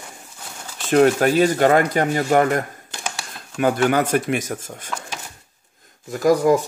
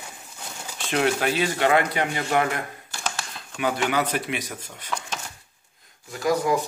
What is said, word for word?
Все это есть, гарантия мне дали на двенадцать месяцев. Заказывался